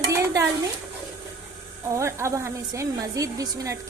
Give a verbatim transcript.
दिए दाल में और अब हम इसे मज़ीद बीस मिनट